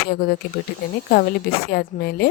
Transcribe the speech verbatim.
ಬಿಸಿ ಆಗೋದಕ್ಕೆ ಬಿಟ್ಟಿದ್ದೀನಿ. ಕಾವಲಿ ಬಿಸಿ ಆದಮೇಲೆ